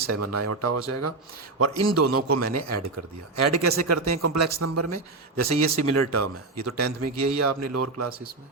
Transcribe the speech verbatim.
Seven iota हो जाएगा। और इन दोनों को मैंने ऐड कर दिया। ऐड कैसे करते हैं कॉम्प्लेक्स नंबर में? जैसे ये सिमिलर टर्म है, ये तो टेंथ में किया ही आपने लोअर क्लासेस में,